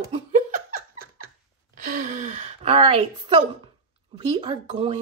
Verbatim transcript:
All right, so we are going